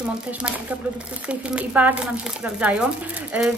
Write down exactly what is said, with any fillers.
monteż ma kilka produktów z tej firmy i bardzo nam się sprawdzają,